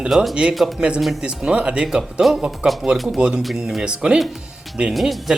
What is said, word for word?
ఇందులో a cup measurement తీసుకున్నామో అదే కప్తో ఒక కప్ వరకు గోధుమ పిండిని వేసుకొని దీన్ని